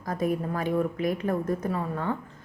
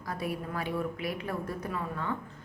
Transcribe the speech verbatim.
அதை இந்த மாதிரி ஒரு பிளேட்டில் உதுத்தினோன்னா